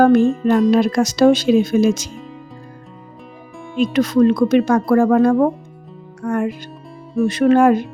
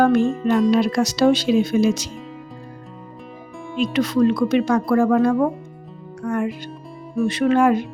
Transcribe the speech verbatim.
আমি রান্নার কাজটাও সেরে ফেলেছি। একটু ফুলকপির পাকোড়া বানাবো আর রসুন আর